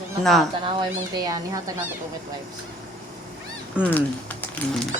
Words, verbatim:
Na. Tanaway mong dayani hatag nato tumit vibes. Mm. Mm.